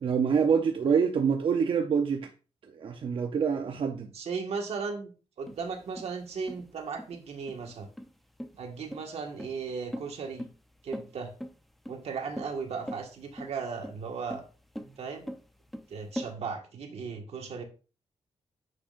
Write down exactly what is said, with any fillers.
لو معايا بادجت قليل، طب ما تقول لي كده البادجت عشان لو كده احدد. سي مثلا قدامك مثلا سي انت معاك مية جنيه مثلا، هتجيب مثلا ايه كشري كبده وانت جعان قوي بقى، فعايز تجيب حاجه اللي هو فاهم تشبعك، تجيب ايه كشري